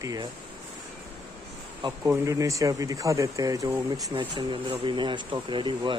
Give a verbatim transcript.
है। आपको इंडोनेशिया भी दिखा देते हैं जो मिक्स मैच के अंदर अभी नया स्टॉक रेडी हुआ है।